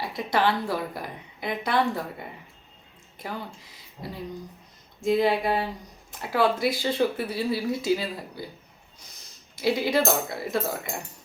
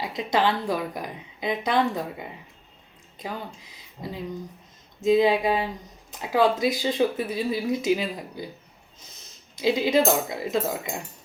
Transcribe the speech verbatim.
একটা টান দরকার, একটা টান দরকার, কেমন মানে যে জায়গায় একটা অদৃশ্য শক্তি দুজন দুজনকে টেনে থাকবে, এটা এটা দরকার, এটা দরকার।